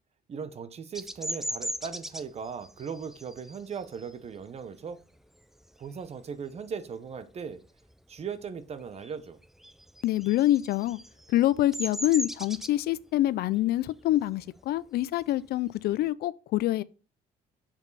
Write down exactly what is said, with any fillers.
이런 정치 시스템의 다른, 다른 차이가 글로벌 기업의 현지화 전략에도 영향을 줘? 본사 정책을 현지에 적용할 때 주의할 점이 있다면 알려줘. 네, 물론이죠. 글로벌 기업은 정치 시스템에 맞는 소통 방식과 의사결정 구조를 꼭 고려해